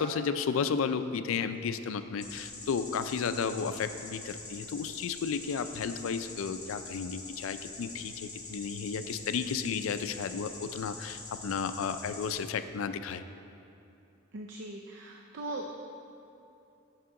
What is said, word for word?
तौर से जब सुबह-सुबह लोग पीते हैं एम्प्टी स्टमक में, तो काफ़ी ज़्यादा वो अफ़ेक्ट भी करती है। तो उस चीज़ को लेके आप हेल्थ वाइज़ अ, क्या कहेंगे कि चाय कितनी ठीक है, कितनी नहीं है या किस तरीके से ली जाए तो शायद वो उतना अपना अ, एडवर्स इफ़ेक्ट ना दिखाए? जी। तो